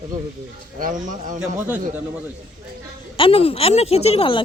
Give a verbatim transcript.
এমনি খিচুড়ি ভালো লাগে।